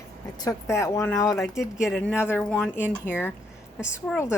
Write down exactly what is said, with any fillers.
I took that one out. I did get another one in here. I swirled it